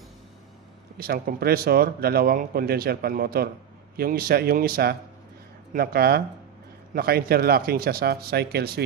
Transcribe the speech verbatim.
isang compressor, dalawang condenser fan motor. Yung isa, yung isa naka naka-interlocking siya sa cycle switch.